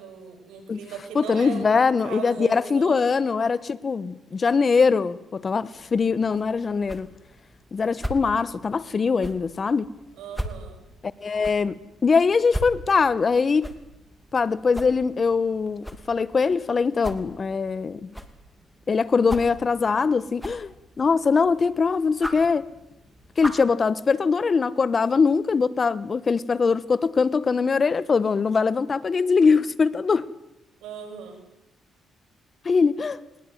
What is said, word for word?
Puta, no inverno, e e era fim do ano, era tipo janeiro, pô, tava frio. Não, não era janeiro, mas era tipo março, tava frio ainda, sabe? Aham. E aí a gente foi, tá, aí, pá, depois ele, eu falei com ele, falei, então, é, ele acordou meio atrasado, assim, nossa, não, eu tenho prova, não sei o quê. Porque ele tinha botado o despertador, ele não acordava nunca, e botava, aquele despertador ficou tocando, tocando na minha orelha, ele falou, bom, ele não vai levantar, eu peguei e desliguei o despertador. Aham. Aí ele,